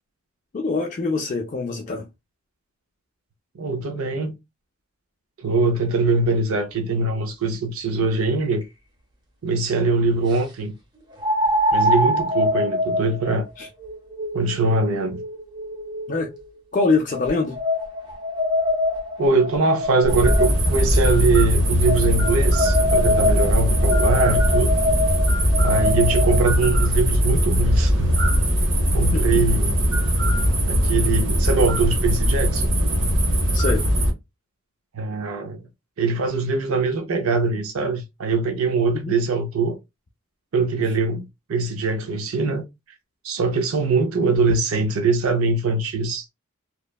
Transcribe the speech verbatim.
Tudo ótimo, e você? Como você tá? Bom, tô bem. Tô tentando me organizar aqui, terminar umas coisas que eu preciso hoje ainda. Comecei a ler o livro ontem, mas li muito pouco ainda. Tô doido para continuar lendo. É, qual livro que você tá lendo? Pô, eu tô numa fase agora que eu comecei a ler os livros em inglês para tentar melhorar o vocabulário e tudo. Aí eu tinha comprado uns livros muito ruins. Comprei aquele, sabe o autor de Percy Jackson? Sei. Ah, ele faz os livros na mesma pegada ali, sabe? Aí eu peguei um outro desse autor. Eu não queria ler o Percy Jackson em si, né? Só que eles são muito adolescentes ali, sabe? Infantis.